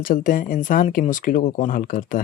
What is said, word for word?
चलते हैं, इंसान की मुश्किलों को कौन हल करता है।